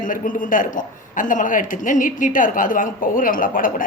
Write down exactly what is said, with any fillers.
இந்த மாதிரி குண்டு குண்டாக இருக்கும், அந்த மிளகா எடுத்துக்கங்க. நீட் நீட்டாக இருக்கும், அது வாங்க ஊறுகாய் மிளகா போடக்கூடாது.